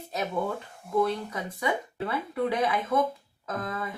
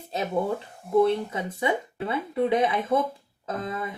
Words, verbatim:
about going concern. Everyone, today I hope uh,